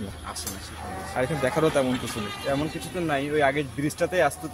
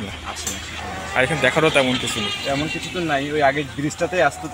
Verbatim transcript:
আর এখানে দেখারও তেমন কিছু নেই, তেমন কিছু তো নাই। ওই আগের ব্রিজটাতে আসতো